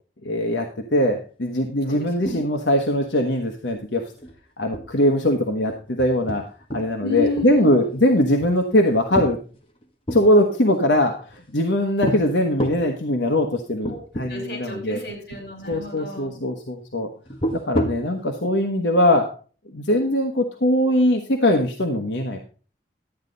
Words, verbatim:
ええ、やってて、で、じで、自分自身も最初のうちは人数少ない時は、ふつあの、クレーム処理とかもやってたようなあれなので、うん。全部全部自分の手で分かる、ちょうど規模から、自分だけじゃ全部見れない規模になろうとしてるタイミング成長急なので成中の、なるそうそうそうほど。そうそうそう。だからね、なんかそういう意味では、全然こう遠い世界の人にも見えない。